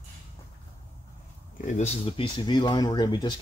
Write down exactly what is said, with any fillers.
Okay, this is the P C B line we're going to be disconnecting.